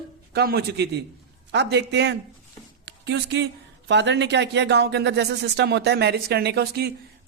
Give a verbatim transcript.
कम हो चुकी थी। आप देखते हैं कि उसकी फादर ने क्या किया, गांव के अंदर जैसा सिस्टम होता है मैरिज करने का, उसकी